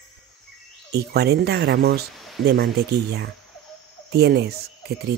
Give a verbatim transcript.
y cuarenta gramos de mantequilla. Tienes que triturar